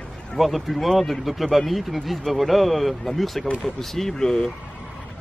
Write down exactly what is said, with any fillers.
voir de plus loin, de, de clubs amis qui nous disent ben voilà, euh, Namur c'est quand même pas possible. Euh,